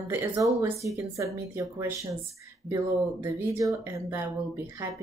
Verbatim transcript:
As always, you can submit your questions below the video and I will be happy